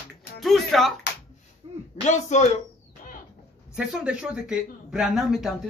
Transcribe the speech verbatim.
Tout ça, ce sont des choses que Branham est en train